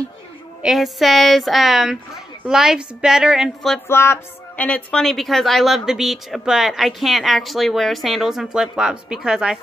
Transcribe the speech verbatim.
It says um, life's better in flip-flops. And it's funny because I love the beach, but I can't actually wear sandals and flip-flops because I